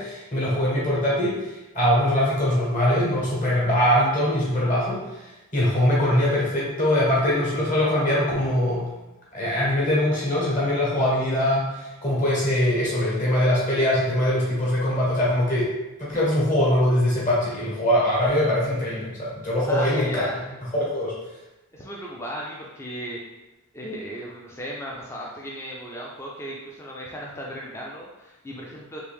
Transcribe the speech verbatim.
y me lo jugué en mi portátil a unos gráficos normales, no súper altos ni súper bajos. Y el juego me corría perfecto, y aparte no solo lo cambiaron como eh, a nivel de bugs, sino también la jugabilidad, como puede ser eso, el tema de las peleas, el tema de los tipos de combate, o sea, como que prácticamente es un juego nuevo desde ese parche y el juego ahora me parece increíble, o sea, yo lo juego Ah, y me genial. encanta, mejores juegos. Eso me preocupaba a mí porque, eh, no sé, me ha pasado hasta que me volvieron juegos que incluso no me dejan hasta terminarlo. Y por ejemplo,